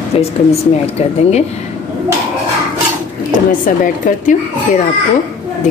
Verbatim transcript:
तो इसको हम इसमें ऐड कर देंगे। तो मैं सब ऐड करती हूँ, फिर आपको